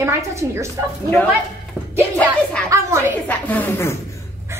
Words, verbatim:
Am I touching your stuff? You no. know what? Give me that. His hat. I want it. His hat.